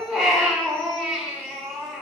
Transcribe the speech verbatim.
(no speech)